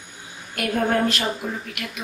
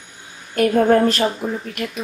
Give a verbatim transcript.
এইভাবে আমি সবগুলো পিঠে